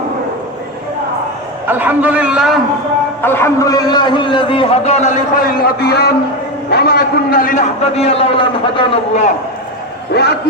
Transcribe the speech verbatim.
আলহামদুলিল্লাহ আলহামদুলিল্লাহিল্লাযী হাদানা লিখায়রিল আদিয়ান ওয়া মা কুন্না লিনাহতাদিয়া লাওলা আন হাদানাল্লাহ।